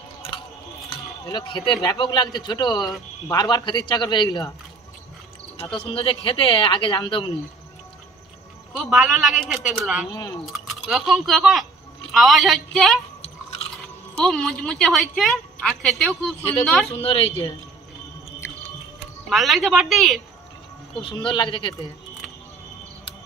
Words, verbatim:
এগুলো খেতে ব্যাপক লাগছে ছোট, বারবার খেতে ইচ্ছা করবে এগুলো। এত সুন্দর যে খেতে আগে জানতাম নি। খুব ভালো লাগে খেতে এগুলো। কখন কখন আওয়াজ হচ্ছে, খুব মুচমুচে হয়েছে আর খেতেও খুব সুন্দর সুন্দর হয়েছে। ভালো লাগছে বড়দি, খুব সুন্দর লাগছে খেতে।